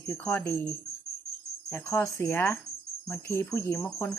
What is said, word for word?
คือข้อดีแต่ข้อเสียบางทีผู้หญิงบางคน